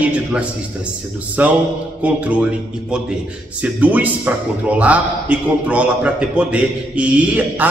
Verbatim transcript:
do narcisista é sedução, controle e poder. Seduz para controlar e controla para ter poder. E